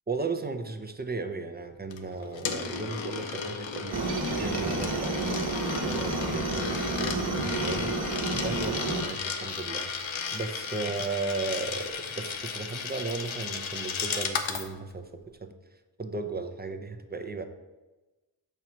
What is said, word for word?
والله بُص أنا ما كنتش باشتري أوي، يعني أنا كان زي ما باقول لك كان أهلي كانوا الحمد لله. بس بس كنت باحب بقى اللي هو مثلًا ساندوتشات بقى اللي هي مثلًا ساندوتشات hot dog والّا حاجة دي هتبقى إيه بقى